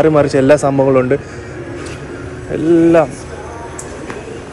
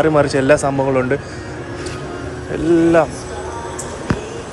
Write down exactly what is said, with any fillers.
മറിച്ച് എല്ലാ സംഭവങ്ങളുണ്ട് എല്ലാം.